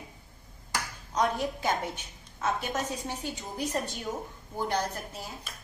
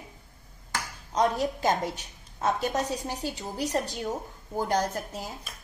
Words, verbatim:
और ये कैबेज, आपके पास इसमें से जो भी सब्जी हो वो डाल सकते हैं।